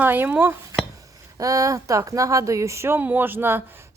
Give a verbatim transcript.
Маємо. Е, так, нагадую, що можна